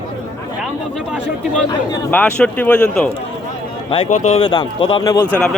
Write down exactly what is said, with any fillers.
বাষট্টি পর্যন্ত। ভাই কত হবে দাম? কত আপনি বলছেন? আপনি